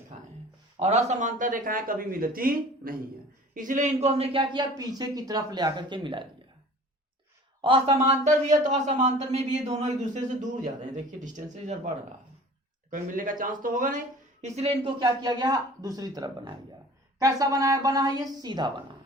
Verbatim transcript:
रेखाएं, और असमांतर रेखाएं कभी मिलती नहीं है, इसलिए इनको हमने क्या किया, पीछे की तरफ ले आकर के मिला दिया। असमांतर भी है तो असमांतर में भी ये दोनों एक दूसरे से दूर जा रहे हैं, देखिए डिस्टेंस इधर बढ़ रहा है, कहीं मिलने का चांस तो होगा नहीं, इसलिए इनको क्या किया गया, दूसरी तरफ बनाया गया। कैसा बनाया, बना है ये सीधा बना है,